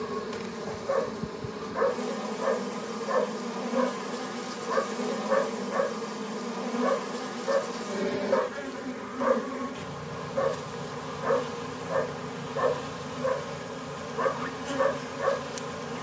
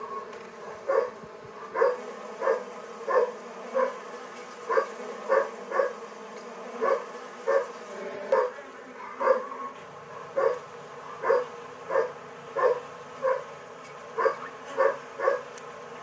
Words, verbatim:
(no speech)